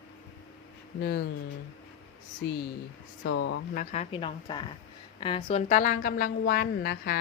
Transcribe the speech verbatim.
หนึ่งสี่สองนะคะพี่น้องจ๋าอ่าส่วนตารางกำลังวันนะคะ